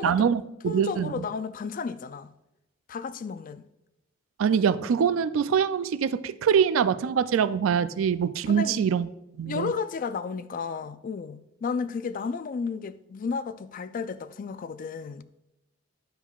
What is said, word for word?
그 나눠 통 통적으로 먹는. 나오는 반찬이 있잖아. 다 같이 먹는. 아니, 야, 그거는 또 서양 음식에서 피클이나 마찬가지라고 봐야지. 뭐 김치 근데 이런 여러 건데. 가지가 나오니까 어, 나는 그게 나눠 먹는 게 문화가 더 발달됐다고 생각하거든.